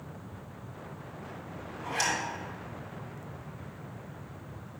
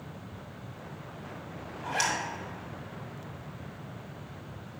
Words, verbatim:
(no speech)